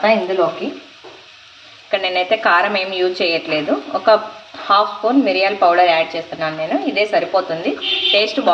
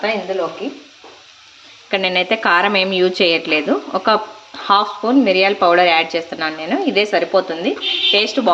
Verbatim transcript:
ఇందులోకి ఇక్కడ నేనైతే కారం ఏమి యూజ్ చేయట్లేదు, ఒక హాఫ్ స్పూన్ మిరియాల పౌడర్ యాడ్ చేస్తున్నాను నేను. ఇదే సరిపోతుంది, టేస్ట్